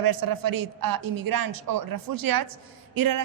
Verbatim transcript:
haver-se referit a immigrants o refugiats i